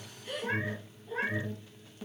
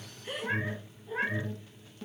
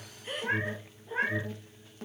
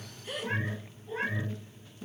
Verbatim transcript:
(no speech)